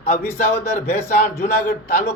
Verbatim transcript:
આ વિસાવદર ભેસાણ જુનાગઢ તાલુકા